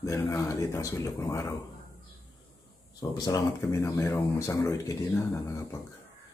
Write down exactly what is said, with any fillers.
dahil nga liit ang sweldo ko ng araw. So pasalamat kami na mayroong isang Lloyd Cadena na nakapag